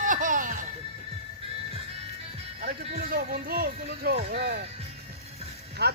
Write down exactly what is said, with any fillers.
আরেকটু তুলে যাও বন্ধু, তুলে যাও। হ্যাঁ, হাত